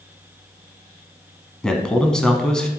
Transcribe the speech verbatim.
Ned pulled himself to his